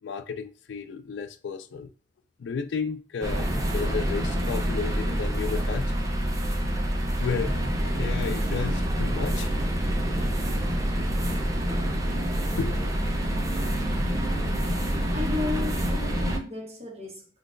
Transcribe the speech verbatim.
marketing feel less personal. Do you think uh, there is a risk of losing the human touch when A I does too much? I don't think that's a risk.